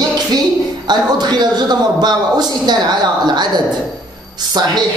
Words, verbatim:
يكفي أن أدخل الجدة مربعة وأسئتا على العدد الصحيح